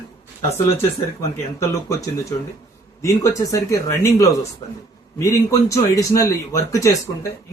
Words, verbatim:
అసలు వచ్చేసరికి మనకి ఎంత లుక్ వచ్చిందో చూడండి. దీనికి వచ్చేసరికి రన్నింగ్ బ్లౌజ్ వస్తుంది. మీరు ఇంకొంచెం అడిషనల్ వర్క్ చేసుకుంటే